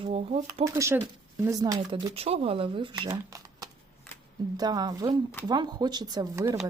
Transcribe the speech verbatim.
Ого, поки що не знаєте до чого, але ви вже, да, ви, вам хочеться вирвати